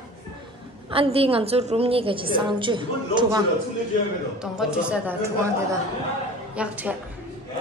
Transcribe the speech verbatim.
anh đi ngọn chỗ room như cái chỉ sang chưa, chụp không? Tổng có chỉ sẽ là chụp không thế đó, yak thế.